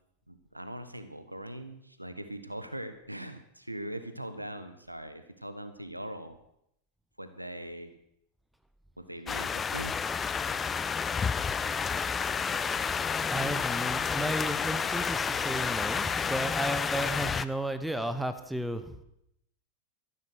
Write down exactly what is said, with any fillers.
I don't wanna say overly, like, if you told her to if you told them sorry, if you told them to yodel, would they would they I my instinct is to say no, but I I have no idea. I'll have to